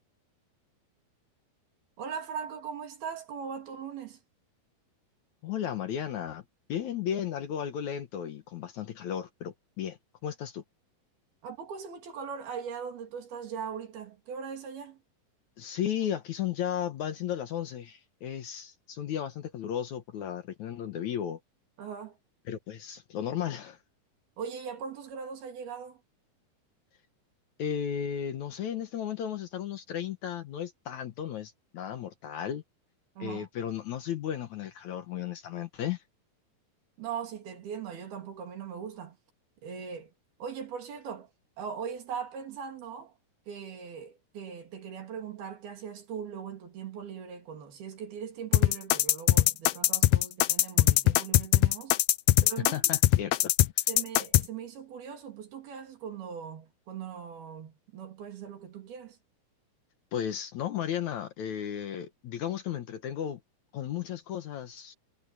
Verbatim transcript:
Hola Franco, ¿cómo estás? ¿Cómo va tu lunes? Hola Mariana, bien, bien, algo, algo lento y con bastante calor, pero bien, ¿cómo estás tú? ¿A poco hace mucho calor allá donde tú estás ya ahorita? ¿Qué hora es allá? Sí, aquí son ya, van siendo las once. Es, es un día bastante caluroso por la región en donde vivo, Ajá. pero pues lo normal. Oye, ¿y a cuántos grados ha llegado? Eh, no sé, en este momento vamos a estar unos treinta. No es tanto, no es nada mortal, eh, Ajá. pero no, no soy bueno con el calor, muy honestamente. No, sí te entiendo, yo tampoco, a mí no me gusta. Eh, oye, por cierto, ho- hoy estaba pensando que, que te quería preguntar qué hacías tú luego en tu tiempo libre, cuando, si es que tienes tiempo libre, porque luego de tantas cosas que tenemos, ni tiempo libre tenemos, pero entonces Cierto. se me, se me hizo curioso, pues tú qué haces cuando, cuando no puedes hacer lo que tú quieras. Pues no, Mariana, eh, digamos que me entretengo con muchas cosas.